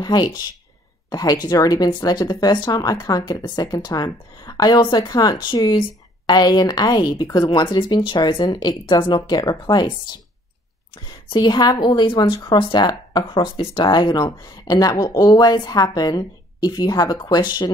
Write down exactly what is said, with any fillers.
H. The H has already been selected the first time. I can't get it the second time. I also can't choose A and A because once it has been chosen, it does not get replaced. So you have all these ones crossed out across this diagonal, and that will always happen if you have a question